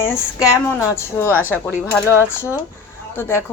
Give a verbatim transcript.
কেমন আছো? আশা করি ভালো আছো। তো দেখো